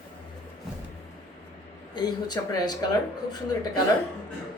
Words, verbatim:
এই হচ্ছে আপনার অ্যাশ কালার, খুব সুন্দর একটা কালার।